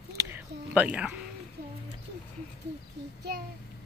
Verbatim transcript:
But yeah.